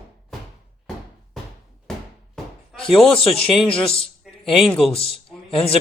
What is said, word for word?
He also changes angles and the